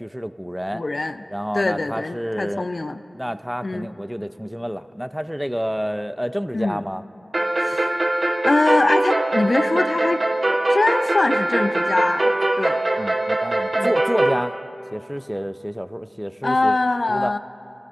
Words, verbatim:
去世的古人，古人，然后对对对，太聪明了，那他肯定我就得重新问了，嗯、那他是这个呃政治家吗？嗯、呃，哎，他你别说，他还真算是政治家，对，嗯，作作家，写诗写写小说，写诗写书的。呃